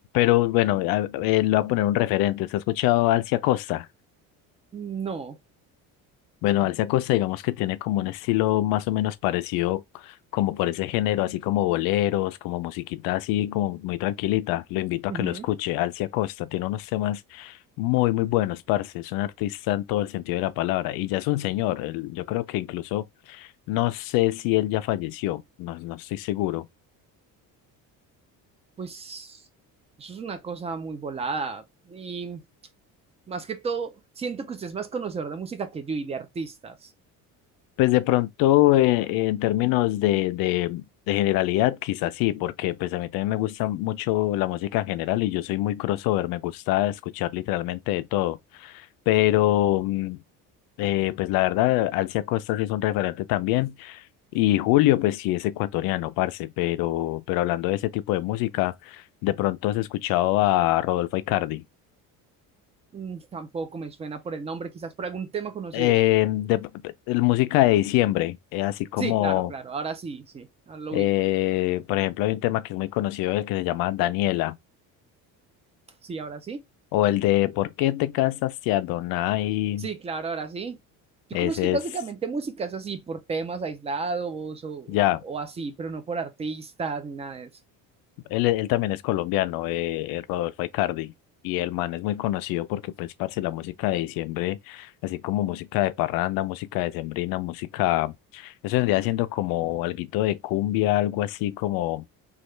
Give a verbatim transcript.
Pero bueno, a- eh, le voy a poner un referente. ¿Usted ha escuchado a Alcia Costa? No. Bueno, Alcia Costa, digamos que tiene como un estilo más o menos parecido, como por ese género, así como boleros, como musiquita así, como muy tranquilita. Lo invito a que lo Ujú. escuche. Alcia Costa tiene unos temas muy, muy buenos, parce. Es un artista en todo el sentido de la palabra. Y ya es un señor. Él- yo creo que incluso, no sé si él ya falleció, no, no estoy seguro. Pues eso es una cosa muy volada. Y más que todo, siento que usted es más conocedor de música que yo y de artistas. Pues de pronto, eh, en términos de, de, de generalidad, quizás sí, porque pues a mí también me gusta mucho la música en general y yo soy muy crossover, me gusta escuchar literalmente de todo. Pero, mm, eh, pues la verdad, Alcia Costa sí es un referente también. Y Julio, pues sí es ecuatoriano, parce, pero, pero hablando de ese tipo de música, de pronto has escuchado a Rodolfo Aicardi. Mm, tampoco me suena por el nombre, quizás por algún tema conocido. Eh, de, de música de diciembre, eh, así Sí, claro, como... claro. Ahora sí, sí. Ahora lo ubico. Eh, por ejemplo, hay un tema que es muy conocido, el que se llama Daniela, Sí, ahora sí. o el de ¿Por qué te casaste, Adonai? Sí, claro, ahora sí. Yo conozco Ese es, básicamente músicas así, por temas aislados o, ya, o así, pero no por artistas ni nada de eso. él, él también es colombiano, eh, eh, Rodolfo Aicardi, y el man es muy conocido porque, pues, parce, la música de diciembre, así como música de parranda, música decembrina, música, eso vendría siendo como alguito de cumbia, algo así como